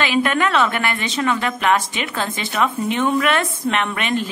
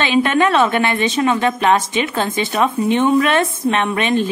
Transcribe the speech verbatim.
The internal organization of the plastid consists of numerous membrane